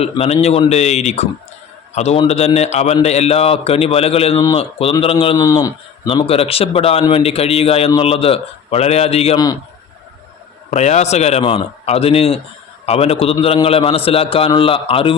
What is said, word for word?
മെനഞ്ഞുകൊണ്ടേയിരിക്കും. അതുകൊണ്ട് തന്നെ അവൻ്റെ എല്ലാ കെണിവലകളിൽ നിന്ന് കുതന്ത്രങ്ങളിൽ നിന്നും നമുക്ക് രക്ഷപ്പെടാൻ വേണ്ടി കഴിയുക എന്നുള്ളത് വളരെയധികം പ്രയാസകരമാണ്. അതിന് അവൻ്റെ കുതന്ത്രങ്ങളെ മനസ്സിലാക്കാനുള്ള അറിവ്